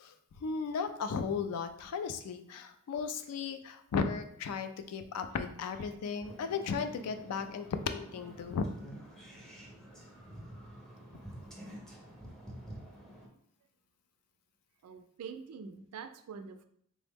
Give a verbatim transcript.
Hmm, not a whole lot, honestly. Mostly work, trying to keep up with everything. I've been trying to get back into painting too. Oh, shit. Damn it. Oh, painting. That's wonderful.